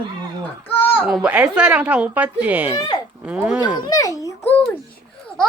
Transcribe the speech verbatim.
어, 뭐 엘사랑 다 못 봤지? 응. 엄마 이거